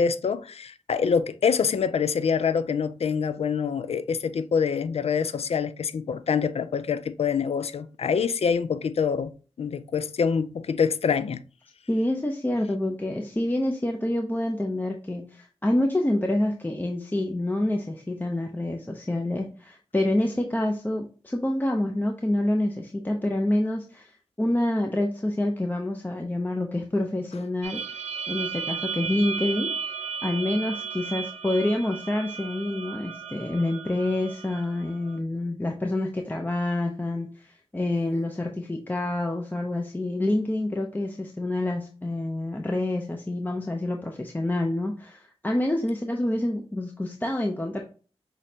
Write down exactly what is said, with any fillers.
esto, ah, lo que, eso sí me parecería raro que no tenga, bueno, eh, este tipo de, de redes sociales que es importante para cualquier tipo de negocio. Ahí sí hay un poquito de cuestión un poquito extraña. Sí, eso es cierto, porque si bien es cierto, yo puedo entender que hay muchas empresas que en sí no necesitan las redes sociales, pero en ese caso, supongamos, ¿no? Que no lo necesita, pero al menos una red social que vamos a llamar lo que es profesional, en este caso que es LinkedIn, al menos quizás podría mostrarse ahí, ¿no? Este, la empresa, el- las personas que trabajan, eh, los certificados o algo así. LinkedIn creo que es este, una de las eh, redes, así vamos a decirlo, profesional, ¿no? Al menos en ese caso me hubiesen gus- gustado encontrar.